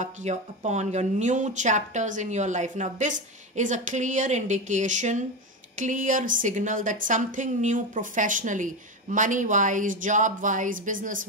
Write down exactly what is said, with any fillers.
your, upon your new chapters in your life. Now this is a clear indication, clear signal that something new professionally, money wise, job wise, business